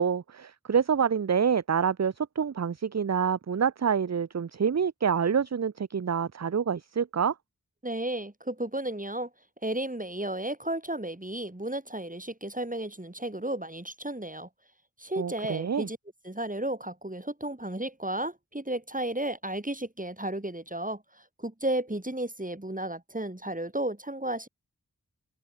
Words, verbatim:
어, 그래서 말인데, 나라별 소통 방식이나 문화 차이를 좀 재미있게 알려주는 책이나 자료가 있을까? 네, 그 부분은요. 에린 메이어의 컬처 맵이 문화 차이를 쉽게 설명해주는 책으로 많이 추천돼요. 어, 실제 그래. 비즈니스 사례로 각국의 소통 방식과 피드백 차이를 알기 쉽게 다루게 되죠. 국제 비즈니스의 문화 같은 자료도 참고하시